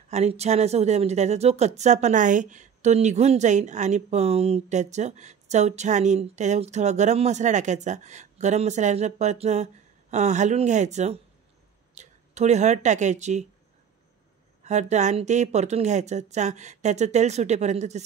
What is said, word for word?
आणि छान असं होतं, म्हणजे त्याचा जो कच्चापणा आहे तो निघून जाईल आणि प त्याचं चव छान येईल। त्याच्यावर थोडा गरम मसाला टाकायचा, गरम मसाल्यानंतर परत हलवून घ्यायचं, थोडी हळद टाकायची, हळद आणि ते परतून घ्यायचं, चा त्याचं तेल सुटेपर्यंत ते